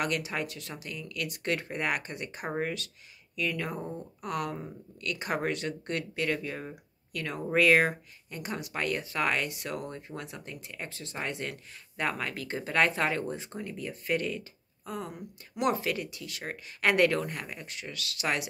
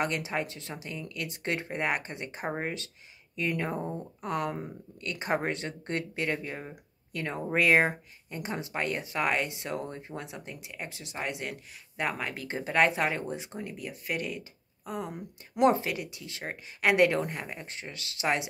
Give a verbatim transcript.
jogging tights or something, it's good for that because it covers, you know, um, it covers a good bit of your, you know, rear and comes by your thighs. So if you want something to exercise in, that might be good. But I thought it was going to be a fitted, um, more fitted t-shirt, and they don't have exercise